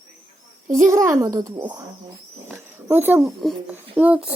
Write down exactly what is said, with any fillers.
Зіграємо до двох. Ну це, ну,